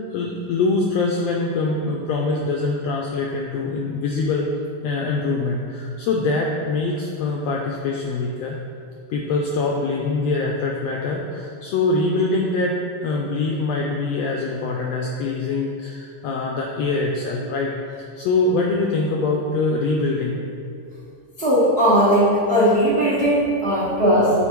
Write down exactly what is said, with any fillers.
lose trust when com- promise doesn't translate into invisible uh, improvement. So that makes uh, participation weaker. People stop believing their efforts matter. So rebuilding that uh, belief might be as important as cleansing uh, the air itself, right? So what do you think about uh, rebuilding? So, uh, like a rebuilding uh, trust